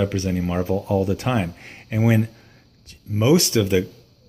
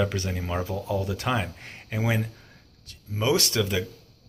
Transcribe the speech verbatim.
representing Marvel all the time. And when most of the